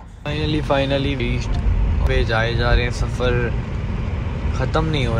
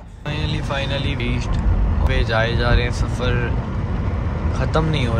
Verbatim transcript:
Finally finally reached पे जाए जा रहे हैं। सफ़र ख़त्म नहीं हो